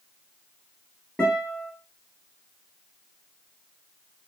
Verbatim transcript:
(no speech)